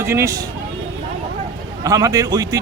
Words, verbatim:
জিনিস আমাদের ঐতিহ্য